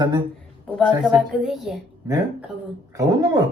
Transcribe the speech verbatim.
Anne. Bu balka balka değil ki. Ne? Kavun. Kavunlu mu?